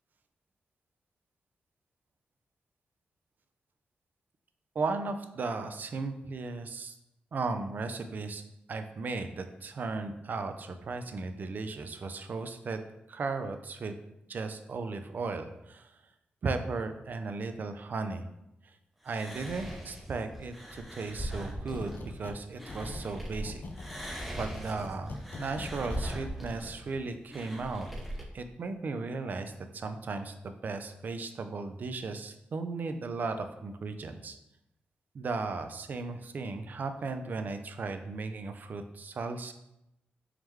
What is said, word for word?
One of the simplest um, recipes I've made that turned out surprisingly delicious was roasted carrots with just olive oil, pepper, and a little honey. I didn't expect it to taste so good because it was so basic, but the natural sweetness really came out. It made me realize that sometimes the best vegetable dishes don't need a lot of ingredients. The same thing happened when I tried making a fruit salsa.